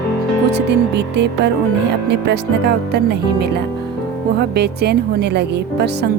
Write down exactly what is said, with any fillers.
कुछ दिन बीते पर उन्हें अपने प्रश्न का उत्तर नहीं मिला। वह बेचैन होने लगे, पर